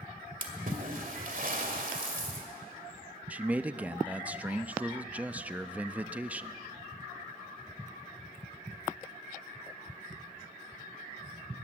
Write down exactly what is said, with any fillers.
She made again that strange little gesture of invitation.